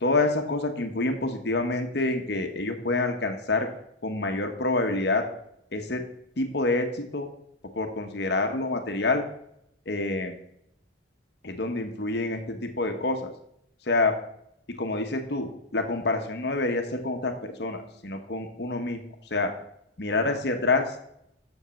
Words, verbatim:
todas esas cosas que influyen positivamente en que ellos puedan alcanzar con mayor probabilidad ese tipo de éxito, por considerarlo material, eh, es donde influyen este tipo de cosas. O sea, y como dices tú, la comparación no debería ser con otras personas, sino con uno mismo. O sea, mirar hacia atrás